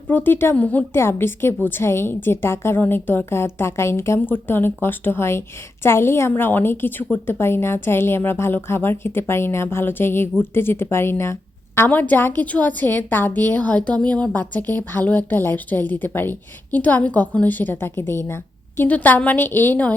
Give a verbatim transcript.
প্রতিটা মুহূর্তে আবরিজকে বোঝাই যে টাকার অনেক দরকার, টাকা ইনকাম করতে অনেক কষ্ট হয়, চাইলেই আমরা অনেক কিছু করতে পারি না, চাইলেই আমরা ভালো খাবার খেতে পারি না, ভালো জায়গায় ঘুরতে যেতে পারি না। আমার যা কিছু আছে তা দিয়ে হয়তো আমি আমার বাচ্চাকে ভালো একটা লাইফস্টাইল দিতে পারি, কিন্তু আমি কখনোই সেটা তাকে দেই না। কিন্তু তার মানে এই নয়